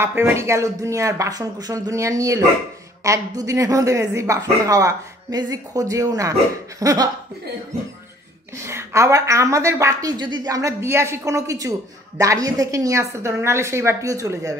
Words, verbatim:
বাপের বাড়ি গেল, দুনিয়ার বাসন কুসন দুনিয়া নিয়ে এলো, এক দুদিনের মধ্যে মেজি বাসন খাওয়া, মেজি খোঁজেও না। আবার আমাদের বাটি যদি আমরা দিয়ে আসি কোনো কিছু, দাঁড়িয়ে থেকে নিয়ে আসতে পারো, নাহলে সেই বাটিও চলে যাবে।